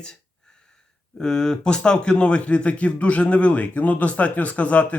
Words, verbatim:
поставки нових літаків дуже невеликі. Ну, достатньо сказати,